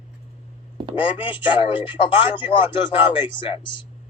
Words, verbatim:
Maybe he's cheating with pure blood. Logic does not make sense.